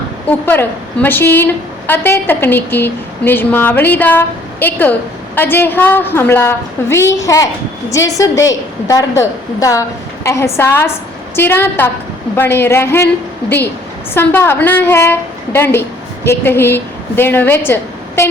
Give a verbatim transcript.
ਉੱਪਰ ਮਸ਼ੀਨ ਅਤੇ ਤਕਨੀਕੀ ਨਿਯਮਾਵਲੀ ਦਾ ਇੱਕ ਅਜਿਹਾ ਹਮਲਾ ਵੀ ਹੈ ਜਿਸ ਦੇ ਦਰਦ ਦਾ ਅਹਿਸਾਸ ਚਿਰਾਂ ਤੱਕ ਬਣੇ ਰਹਿਣ ਦੀ ਸੰਭਾਵਨਾ ਹੈ। ਡੰਡੀ ਇੱਕ ਹੀ ਦਿਨ ਵਿੱਚ